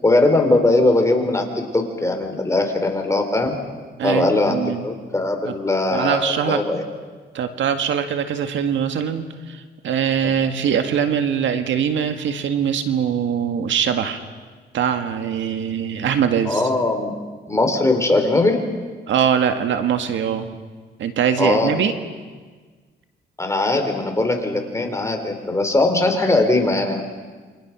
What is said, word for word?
وغالبا ببقى ايه ببقى جايبه من على التيك توك يعني من الاخر انا اللي هو فاهم. ببقى ايوه. بقلب على التيك توك اقابل طب انا ارشح اللي هو لك ايه. طب تعالى ارشح لك كده كذا فيلم مثلا. آه في افلام ال- الجريمه، في فيلم اسمه الشبح بتاع آه احمد عز. اه مصري مش اجنبي. اه لا لا، مصري اه. انت عايز ايه، اه اجنبي؟ انا عادي، ما انا بقول لك الاثنين عادي انت، بس اه مش عايز حاجه قديمه يعني.